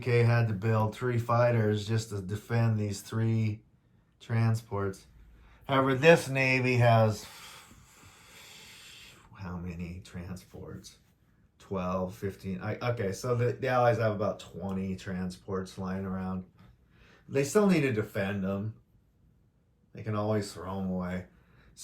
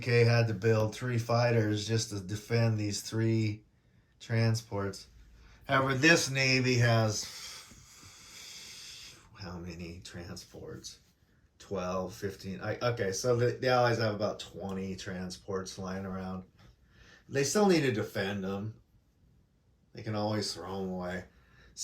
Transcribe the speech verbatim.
K had to build three fighters just to defend these three transports. However, this Navy has how many transports? twelve, fifteen. I, okay, so the, the Allies have about twenty transports lying around. They still need to defend them. They can always throw them away.